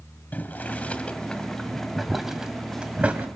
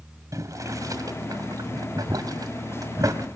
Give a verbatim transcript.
(no speech)